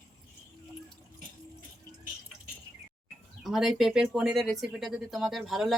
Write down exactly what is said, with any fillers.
আমার এই পেঁপের পনিরের রেসিপিটা যদি তোমাদের ভালো লাগে